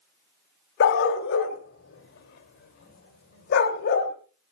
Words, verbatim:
(no speech)